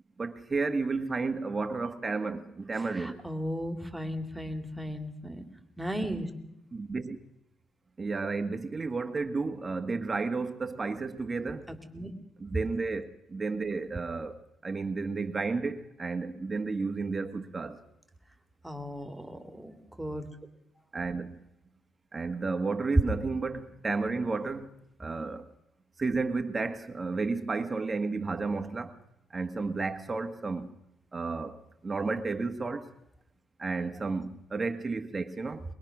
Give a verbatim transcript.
But here you will find a water of tamar- tamarind. Oh, fine, fine, fine, fine. Nice. Basic, yeah, right. Basically, what they do, uh, they dry roast the spices together. Okay. Then they, then they, uh, I mean, then they grind it, and then they use in their fuchkas. Oh, good. And and the water is nothing but tamarind water, uh, seasoned with that uh, very spice only. I mean, the bhaja masala and some black salt, some uh, normal table salts, and some red chili flakes. You know.